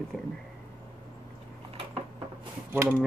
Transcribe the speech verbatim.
What I'm